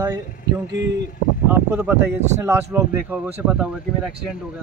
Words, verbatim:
क्योंकि आपको तो पता ही है, जिसने लास्ट व्लॉग देखा होगा उसे पता होगा कि मेरा एक्सीडेंट हो गया।